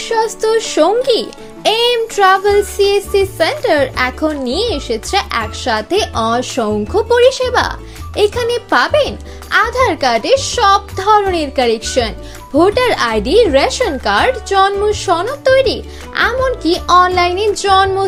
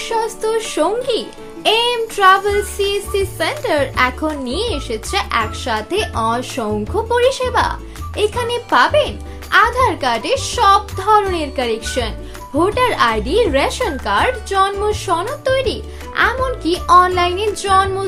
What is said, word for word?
বিশ্বস্ত সঙ্গী M travel CSC centre এখন নিয়ে এসেছে একসাথে অসংখ্য পরিষেবা। এখানে পাবেন আধার কার্ডের সব ধরনের correction, voter ID, ration card, জন্ম সনদ তৈরি, এমনকি অনলাইনে জন্ম